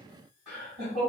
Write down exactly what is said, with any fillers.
(no speech)